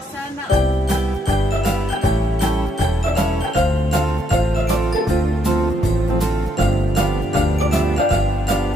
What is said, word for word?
Sana